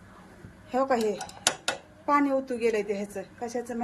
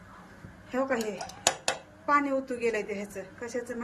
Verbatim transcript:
हे बघा हे पाणी ओतू गेलंय ते ह्याचं कशाचं